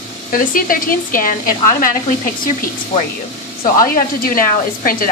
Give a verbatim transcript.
For the C thirteen scan, it automatically picks your peaks for you. So all you have to do now is print it